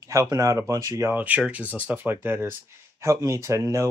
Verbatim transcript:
helping out a bunch of y'all churches and stuff like that has helped me to know